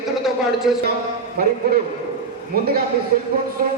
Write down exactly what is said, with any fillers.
పాటు చేస్తాం. మరి ఇప్పుడు ముందుగా మీ సెల్ ఫోన్స్